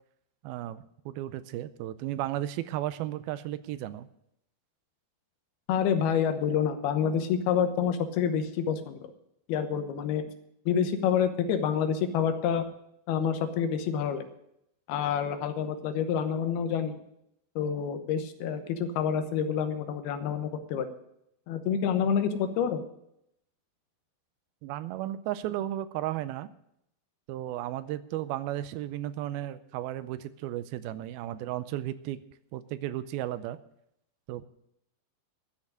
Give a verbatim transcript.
আহ ফুটে উঠেছে। তো তুমি বাংলাদেশি খাবার সম্পর্কে আসলে কি জানো? আরে ভাই আর বললো না, বাংলাদেশি খাবার তো আমার সব থেকে বেশি পছন্দ। কি আর বলবো, মানে বিদেশি খাবারের থেকে বাংলাদেশি খাবারটা আমার সব থেকে বেশি ভালো লাগে। আর হালকা পাতলা যেহেতু রান্না বান্নাও জানি, তো বেশ আহ, কিছু খাবার আছে যেগুলো আমি মোটামুটি রান্না বান্না করতে পারি। আহ, তুমি কি রান্না বান্না কিছু করতে পারো? রান্না বান্না তো আসলে ওভাবে করা হয় না। তো আমাদের তো বাংলাদেশে বিভিন্ন ধরনের খাবারের বৈচিত্র্য রয়েছে, জানোই আমাদের অঞ্চল ভিত্তিক প্রত্যেকের রুচি আলাদা। তো